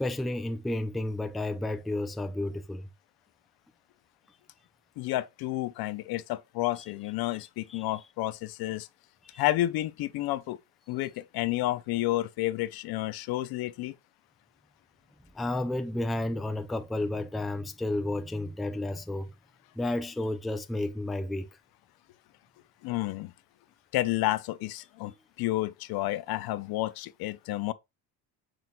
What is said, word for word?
especially in painting, but I bet yours are beautiful. You're too kind. It's a process, you know. Speaking of processes, have you been keeping up with any of your favorite sh- uh, shows lately? I'm a bit behind on a couple, but I'm still watching Ted Lasso. That show just make my week. Mm. Ted Lasso is a pure joy. I have watched it uh,